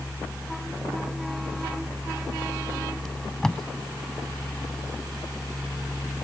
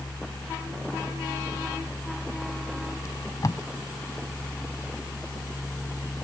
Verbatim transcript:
(no speech)